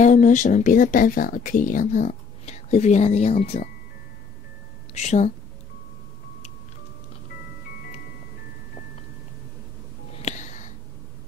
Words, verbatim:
还有没有什么别的办法可以让他恢复原来的样子？说。